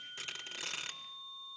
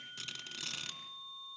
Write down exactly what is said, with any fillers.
(no speech)